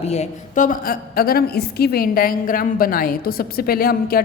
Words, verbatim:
है। तो अब अगर हम इसकी वेन डायग्राम बनाएं तो सबसे पहले हम क्या